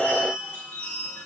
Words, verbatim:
(no speech)